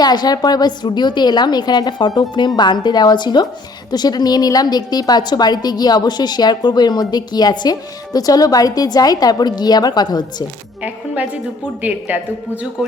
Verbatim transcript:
আসার পর এবার স্টুডিওতে এলাম, এখানে একটা ফটো ফ্রেম বানতে দেওয়া ছিল, তো সেটা নিয়ে নিলাম। দেখতেই পাচ্ছ, বাড়িতে গিয়ে অবশ্যই শেয়ার করব এর মধ্যে কি আছে। তো চলো বাড়িতে যাই, তারপর গিয়ে আবার কথা হচ্ছে। এখন বাজে দুপুর দেড়টা, তো পুজো